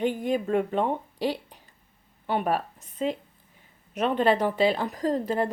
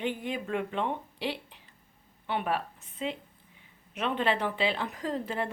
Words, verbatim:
rayé bleu blanc et en bas c'est genre de la dentelle, un peu de la dentelle